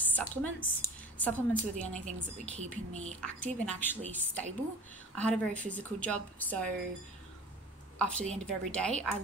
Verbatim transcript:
supplements. Supplements were the only things that were keeping me active and actually stable. I had a very physical job, so after the end of every day, I